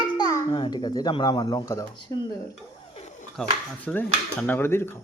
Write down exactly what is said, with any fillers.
হ্যাঁ ঠিক আছে, এটা আমরা আমার লঙ্কা দাও, সুন্দর খাও, আস্তে ঠান্ডা করে দিই, খাও।